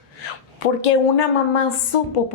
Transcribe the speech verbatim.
Porque una mamá supo